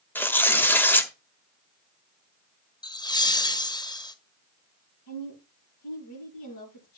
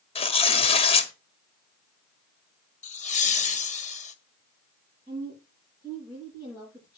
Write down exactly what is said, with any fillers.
Can you can you really be in love with